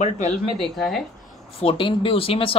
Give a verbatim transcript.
पर ट्वेल्व में देखा है, फोर्टीन भी उसी में सब